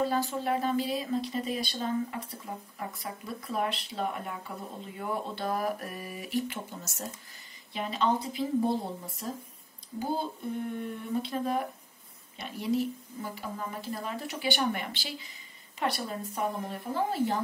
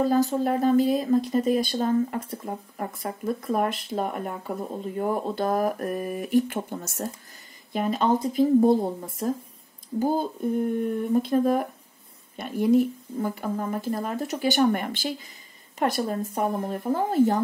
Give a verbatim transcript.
Sorulan sorulardan biri makinede yaşanan aksaklıklarla alakalı oluyor. O da e, ip toplaması. Yani alt ipin bol olması. Bu e, makinede, yani yeni alınan makinelerde çok yaşanmayan bir şey. Parçalarınız sağlam oluyor falan ama yan